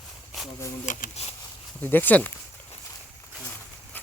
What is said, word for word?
আপনি দেখছেন?